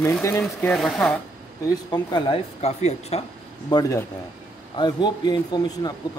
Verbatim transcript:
Maintenance care रखा तो इस पंप का लाइफ काफ़ी अच्छा बढ़ जाता है। आई होप ये इन्फॉर्मेशन आपको